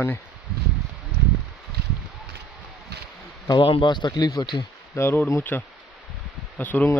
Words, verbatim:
हवा में बस तकलीफ थी दा रोड मुचा सुरंग